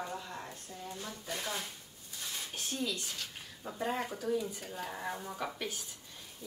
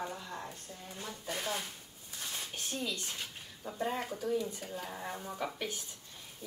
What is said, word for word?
lahe see mantel ka. Siis ma praegu tõin selle oma kapist